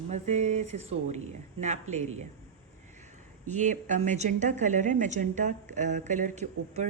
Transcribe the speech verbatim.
मज़े से सो रही है, नैप ले रही है। ये मैजेंटा कलर है, मैजेंटा कलर के ऊपर